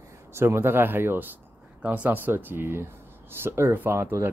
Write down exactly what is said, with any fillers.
所以我们大概还有刚上射击十二发都在